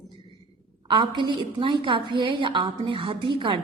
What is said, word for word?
आपके लिए इतना ही काफ़ी है या आपने हद ही कर